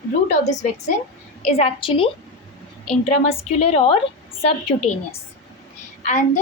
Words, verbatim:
route of this vaccine is actually intramuscular or subcutaneous, and the